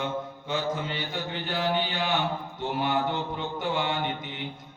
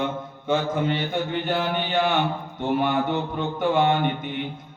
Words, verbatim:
कथमेतद्विजानीयां त्वमादौ प्रोक्तवानिति